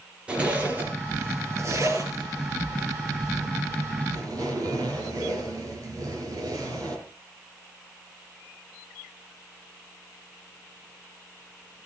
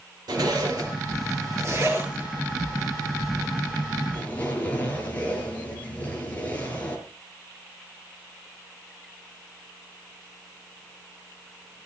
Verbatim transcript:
(no speech)